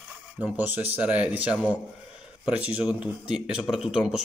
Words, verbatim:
non posso essere, diciamo, preciso con tutti e soprattutto non posso